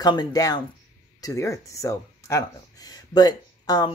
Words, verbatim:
coming down to the earth. So I don't know. But um,